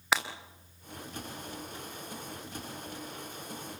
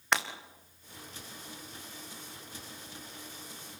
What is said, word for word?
(no speech)